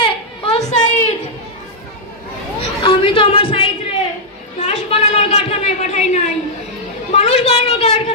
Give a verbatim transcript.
ও সাইদ, আমি তো আমার সাইদ রে লাশ বানানোর কারখানায় পাঠাই নাই, মানুষ বানানোর কারখানায়